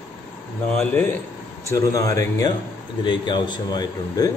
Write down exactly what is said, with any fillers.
നാല് ചെറുനാരങ്ങ ഇതിലേക്ക് ആവശ്യമായിട്ടുണ്ട്.